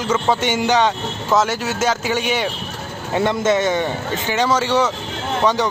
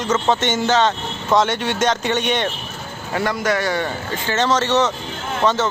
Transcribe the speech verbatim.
group ವತಿಯಿಂದ college ವಿದ್ಯಾರ್ಥಿಗಳಿಗೆ ನಮ್ದು ಸ್ಟೇಡಿಯಂ ಅವರಿಗೂ ಒಂದು